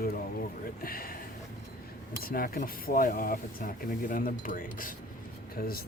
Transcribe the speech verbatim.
Do it all over it. It's not going to fly off. It's not going to get on the brakes because